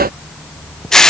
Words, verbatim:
(no speech)